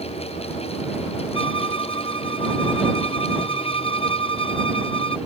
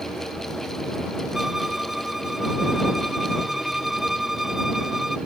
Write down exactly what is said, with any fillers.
(no speech)